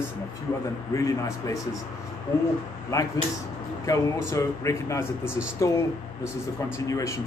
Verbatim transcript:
and a few other really nice places, all like this. Okay, we'll also recognize that this is still, this is the continuation